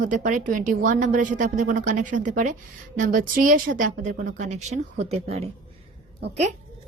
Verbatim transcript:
হতে পারে, twenty one নাম্বারের সাথে আপনাদের কোনো কানেকশন হতে পারে, নাম্বার থ্রি এর সাথে আপনাদের কোনো কানেকশন হতে পারে। ওকে,